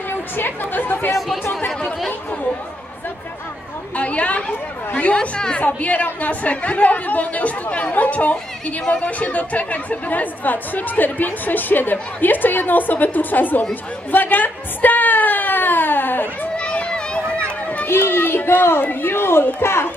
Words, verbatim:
Nie uciekną, to jest dopiero początek pikniku. A ja już zabieram nasze krowy, bo one już tutaj muczą i nie mogą się doczekać, żeby... Raz, dwa, trzy, cztery, pięć, sześć, siedem. Jeszcze jedną osobę tu trzeba złowić. Uwaga, start! Igor, Julka!